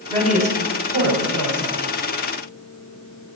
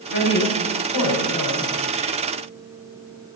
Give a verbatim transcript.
That is, of course, it was.